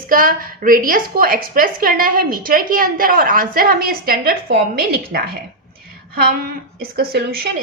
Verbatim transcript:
इसका रेडियस को एक्सप्रेस करना है मीटर के अंदर और आंसर हमें स्टैंडर्ड फॉर्म में लिखना है। हम इसका सोल्यूशन